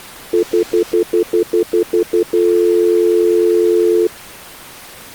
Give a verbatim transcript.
(no speech)